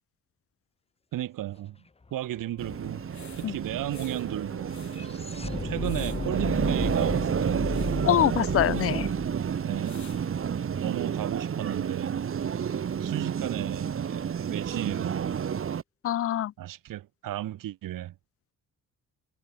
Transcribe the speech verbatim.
그니까요. 구하기도 힘들고 특히 내한 공연들도 최근에 콜드플레이가 왔었잖아요. 어 봤어요. 네. 네. 너무 가고 싶었는데 순식간에 매진이 돼서 아. 아쉽게 다음 기회에